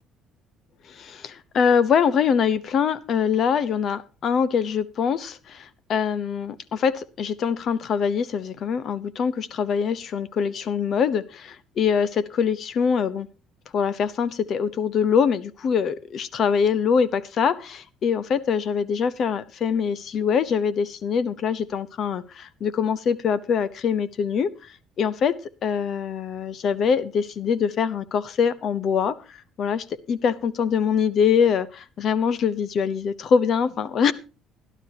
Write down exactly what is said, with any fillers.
Heu, ouais, en vrai, il y en a eu plein. Heu, là, il y en a un auquel je pense. Hem, en fait, j'étais en train de travailler, ça faisait quand même un bout de temps que je travaillais sur une collection de mode et heu, cette collection, heu, bon, pour la faire simple, c'était autour de l'eau, mais du coup, heu, je travaillais l'eau et pas que ça et en fait, heu, j'avais déjà faire fait mes silhouettes, j'avais dessiné, donc là, j'étais en train, heu, de commencer peu à peu à créer mes tenues et en fait, heu, j'avais décidé de faire un corset en bois. Voilà, j'étais hyper contente de mon idée, heu, vraiment je le visualisais trop bien, enfin voilà.